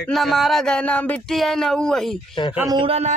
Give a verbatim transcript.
न मारा गए ना बिट्टी है न वही हम उड़ा ना